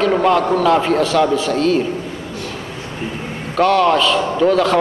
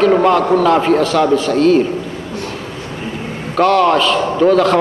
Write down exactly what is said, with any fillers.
मा कुन्ना फी अस्हाब सईर, काश दोज़ख